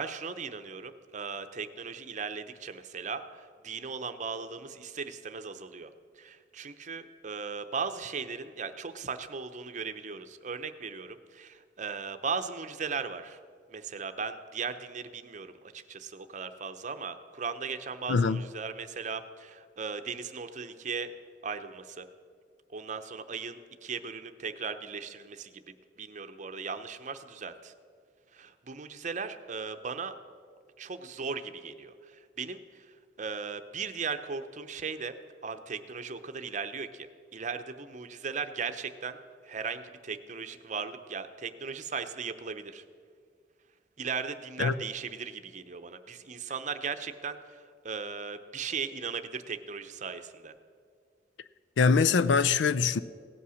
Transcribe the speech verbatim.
Ben şuna da inanıyorum. Ee, teknoloji ilerledikçe mesela dine olan bağlılığımız ister istemez azalıyor. Çünkü e, bazı şeylerin yani çok saçma olduğunu görebiliyoruz. Örnek veriyorum. E, bazı mucizeler var. Mesela ben diğer dinleri bilmiyorum açıkçası o kadar fazla ama Kur'an'da geçen Hı bazı hı. mucizeler mesela e, denizin ortadan ikiye ayrılması. Ondan sonra ayın ikiye bölünüp tekrar birleştirilmesi gibi. Bilmiyorum bu arada yanlışım varsa düzelt. Bu mucizeler e, bana çok zor gibi geliyor. Benim e, bir diğer korktuğum şey de abi teknoloji o kadar ilerliyor ki ileride bu mucizeler gerçekten herhangi bir teknolojik varlık ya teknoloji sayesinde yapılabilir. İleride dinler Evet. değişebilir gibi geliyor bana. Biz insanlar gerçekten e, bir şeye inanabilir teknoloji sayesinde. Yani mesela ben şöyle düşünüyorum.